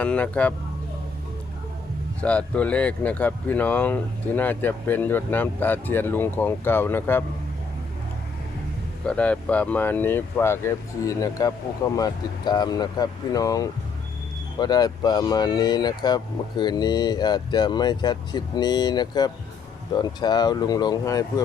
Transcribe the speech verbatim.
นะครับศาสตร์ตัวเลขนะครับพี่น้องที่น่าจะเป็นหยดน้ำตาเทียนลุงของเก่านะครับก็ได้ประมาณนี้ฝาก เอฟ ซี นะครับผู้เข้ามาติดตามนะครับพี่น้องก็ได้ประมาณนี้นะครับเมื่อคืนนี้อาจจะไม่ชัดชิดนี้นะครับตอนเช้าลุงลงให้เพื่อ